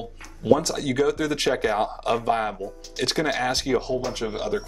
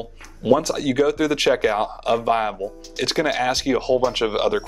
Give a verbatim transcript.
Once you go through the checkout of Viable, it's going to ask you a whole bunch of other